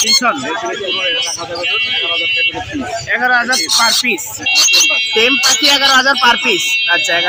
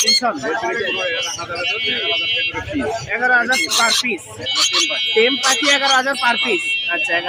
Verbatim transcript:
এগারো হাজার per piece. টেম পাখি এগারো হাজার পার পিস। আচ্ছা